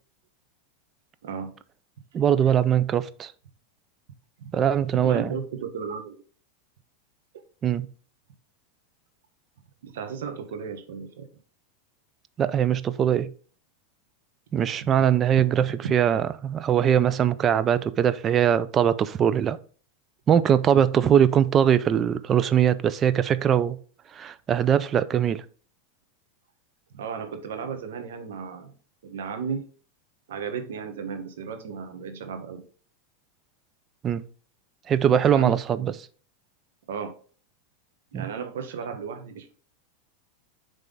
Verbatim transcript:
اه. وبرضه بلعب ماينكرافت، بلعب متنوعة يعني. ماينكرافت كنت بلعبها. مم. بس حاسسها طفولية شوية شوية. لا هي مش طفولية، مش معنى إن هي الجرافيك فيها أو هي مثلا مكعبات وكده فهي طابع طفولي، لا. ممكن الطابع الطفولي يكون طاغي في الرسوميات، بس هي كفكرة وأهداف لا جميلة. اه انا كنت بلعبها زمان يعني مع ابن عمي، عجبتني يعني زمان، بس دلوقتي ما بقتش العب قوي. مم. هي بتبقى حلوة مع الأصحاب بس. اه. مم. يعني انا بخش بلعب لوحدي مش